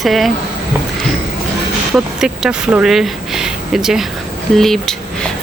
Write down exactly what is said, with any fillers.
প্রত্যেকটা ফ্লোরে এই যে লিফট